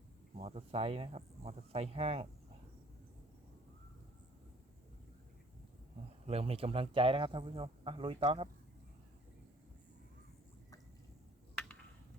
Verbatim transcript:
มอเตอร์ไซค์นะครับมอเตอร์ไซค์ห้างเริ่มมีกำลังใจนะครับท่านผู้ชมอ่ะลุยต่อครับ